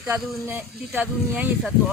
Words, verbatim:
ditaduni- ditaduniani sa to